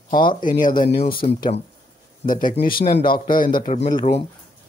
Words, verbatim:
or any other new symptom. The technician and doctor in the treadmill room